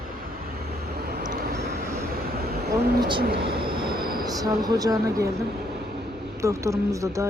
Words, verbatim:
Onun için sağlık ocağına geldim. Doktorumuz da da